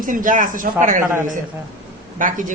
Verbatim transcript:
যা আছে সব কাটাকাটি হয়ে গেছে বাকি